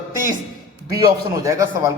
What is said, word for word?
तीस B option हो जाएगा सवाल।